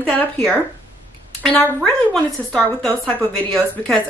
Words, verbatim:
that up here. And I really wanted to start with those type of videos because